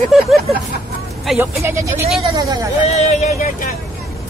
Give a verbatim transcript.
Ayo, ayo, ayo, ayo, ayo, ayo, ayo, ayo.